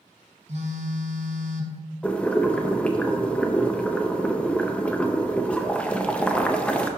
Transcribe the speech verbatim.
(no speech)